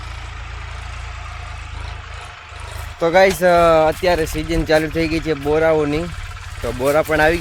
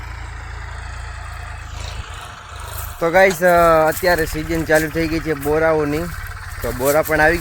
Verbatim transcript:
તો ગાઈસ અત્યારે સિઝન ચાલુ થઈ ગઈ છે બોરાઓની, તો બોરા પણ આવી